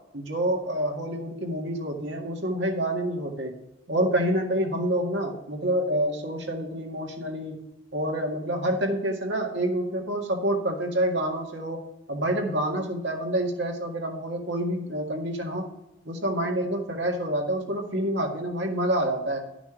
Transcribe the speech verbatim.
जो हॉलीवुड की मूवीज होती हैं उसमें भाई गाने नहीं होते। और कहीं ना कहीं हम लोग ना मतलब सोशली इमोशनली और मतलब हर तरीके से ना एक दूसरे को सपोर्ट करते हैं, चाहे गानों से हो। अब भाई जब गाना सुनता है बंदा, स्ट्रेस वगैरह में हो या कोई भी कंडीशन हो, उसका माइंड एकदम फ्रेश हो जाता है, उसको तो फीलिंग आती है ना भाई, मजा आ जाता है।